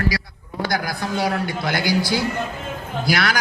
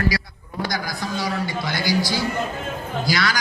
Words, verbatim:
క్రోధ రసంలో నుండి తొలగించి జ్ఞాన